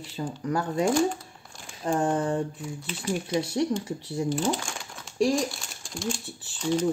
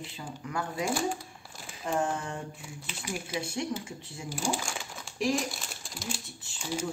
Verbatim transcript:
Marvel, euh, du Disney classique, donc les petits animaux, et du Stitch.